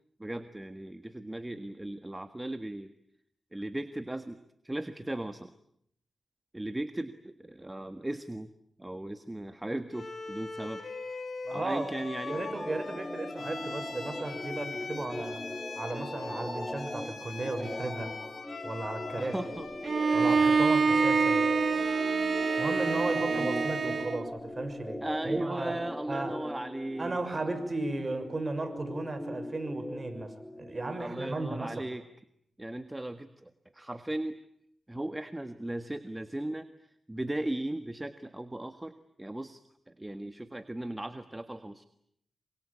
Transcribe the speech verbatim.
بجد يعني جه في دماغي ال- ال- العقلية اللي بي اللي بيكتب اسم، خلاف الكتابة مثلا، اللي بيكتب آم، اسمه او اسم حبيبته بدون سبب او ايا اه، كان يعني. يا ريته يا ريته بيكتب اسم حبيبته بس. ده مثلا تلاقيه بقى بيكتبه على على مثلا على البنشات بتاعت الكلية وبيكتبها، ولا على الكراسي، ولا على الحيطان اساسا. المهم ان هو يحط بصمته وخلاص، ما تفهمش ليه هو. ايوه، الله ينور آه، انا عليك. وحبيبتي كنا نرقد هنا في ألفين واثنين مثلا. يا عم الله احنا مالنا ينور مثلا. عليك. يعني انت لو جيت حرفيا، هو احنا لاز- لازلنا بدائيين بشكل او باخر. يعني بص، يعني شوف اكدنا من عشرة آلاف ل خمستاشر